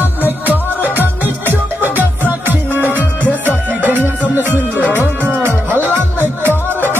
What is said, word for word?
हल्ला नहीं कर